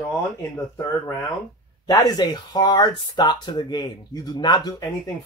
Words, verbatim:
on in the third round, that is a hard stop to the game. You do not do anything